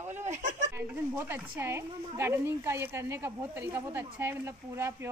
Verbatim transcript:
बहुत अच्छा है, गार्डनिंग का ये करने का बहुत तरीका बहुत अच्छा है, मतलब पूरा प्योर